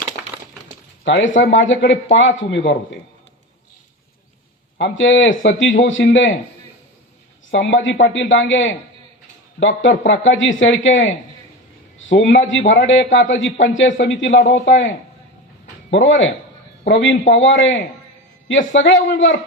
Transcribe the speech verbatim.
काळेसाहेब माझ्याकडे पाच उमेदवार होते. आमचे सतीश भाऊ शिंदे, संभाजी पाटील डांगे, डॉक्टर प्रकाशजी शेळके, सोमनाथजी भराडे, काताजी पंचायत समिती लढवत आहे, बरोबर आहे, प्रवीण पवार आहे, हे सगळे उमेदवार